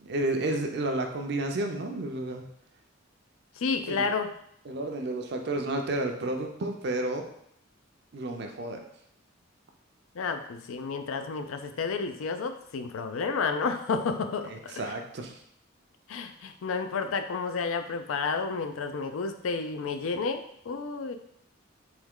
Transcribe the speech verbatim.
Es, es la, la combinación, ¿no? La- Sí, claro. el orden de los factores no altera el producto, pero lo mejora. Ah, pues sí, mientras, mientras esté delicioso, pues, sin problema, ¿no? Exacto. No importa cómo se haya preparado, mientras me guste y me llene. Uy,